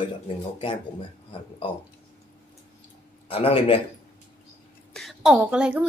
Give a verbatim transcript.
ดอทหนึ่งเขาแกล้งผมไหมหันออกอ่านั่งริมเลยออกอะไรก็